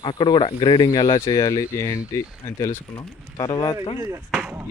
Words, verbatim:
అక్కడ కూడా గ్రేడింగ్ ఎలా చేయాలి ఏంటి అని తెలుసుకున్నాం. తర్వాత